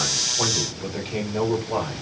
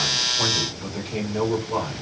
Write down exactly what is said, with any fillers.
pointed, but there came no reply.